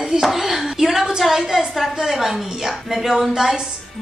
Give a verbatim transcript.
decís nada. Y una cucharadita de extracto de vainilla. Me preguntáis